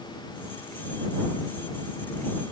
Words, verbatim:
(no speech)